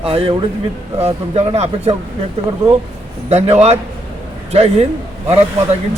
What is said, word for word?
एवढीच मी तुमच्याकडनं अपेक्षा व्यक्त करतो. धन्यवाद. जय हिंद. भारत माता की